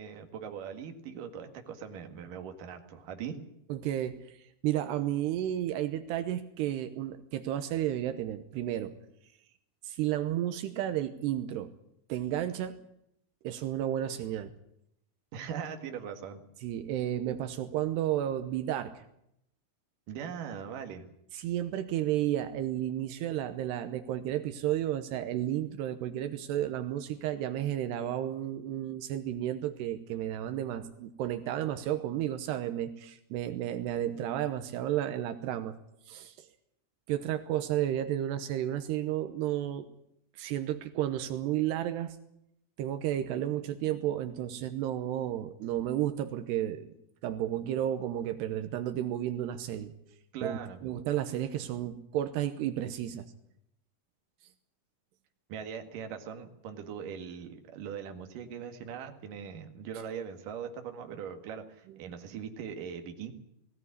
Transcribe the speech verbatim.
eh, poco apocalíptico, todas estas cosas me, me, me gustan harto. ¿A ti? Ok, mira, a mí hay detalles que, un- que toda serie debería tener. Primero, si la música del intro te engancha, eso es una buena señal. Tienes razón. Sí, eh, me pasó cuando vi Dark. Ya, vale. Siempre que veía el inicio de, la, de, la, de cualquier episodio, o sea, el intro de cualquier episodio, la música ya me generaba un, un sentimiento que, que me daban demas, conectaba demasiado conmigo, ¿sabes? Me, me, me, me adentraba demasiado en la, en la trama. ¿Qué otra cosa debería tener una serie? Una serie no, no, siento que cuando son muy largas, tengo que dedicarle mucho tiempo, entonces no, no me gusta porque tampoco quiero como que perder tanto tiempo viendo una serie. Me, gust- Claro. me gustan las series que son cortas y, y precisas. Mira, tie- tienes razón, ponte tú, el, lo de la música que mencionabas, tiene, yo no lo había pensado de esta forma, pero claro, eh, no sé si viste eh, Vicky.